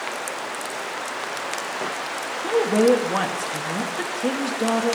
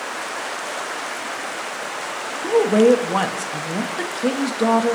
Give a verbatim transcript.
Go away at once and let the king's daughter